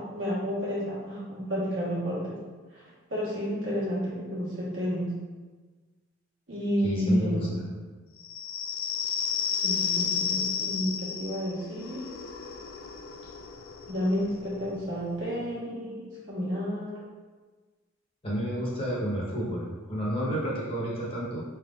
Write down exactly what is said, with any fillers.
me da como pereza practicar deporte. Pero sí es interesante, me gusta el tenis. Sí, sí, me Y, gusta. sí, sí, sí, sí. ¿Y qué te iba a decir? Ya me dijiste que te gustaba el tenis, caminar. A mí me gusta, bueno, el fútbol. Bueno, no lo he practicado ahorita tanto,